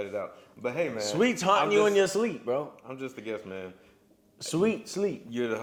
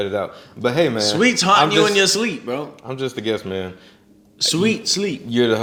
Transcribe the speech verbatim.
it out. But hey, man. Sweet's haunting you in your sleep, bro. I'm just a guest, man. Sweet sleep. You're the